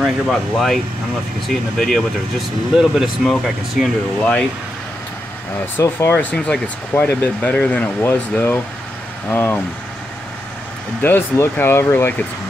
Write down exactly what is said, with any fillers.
Right here by the light, I don't know if you can see it in the video, but there's just a little bit of smoke I can see under the light. Uh, so far it seems like it's quite a bit better than it was though. Um, it does look, however, like it's